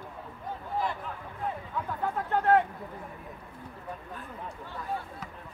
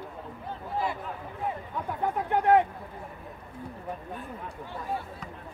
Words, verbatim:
Atak, atak, dziadek!